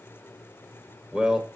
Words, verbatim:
Well,